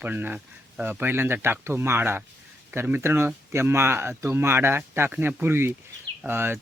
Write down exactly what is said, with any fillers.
आपण पहिल्यांदा टाकतो माडा. तर मित्रांनो त्या मा तो माडा टाकण्यापूर्वी